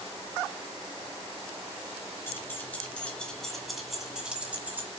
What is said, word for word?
(no speech)